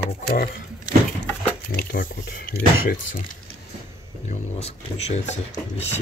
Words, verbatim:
на руках. Вот так вот вешается. И он у вас, получается, висит.